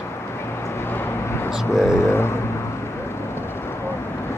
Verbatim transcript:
This way, yeah.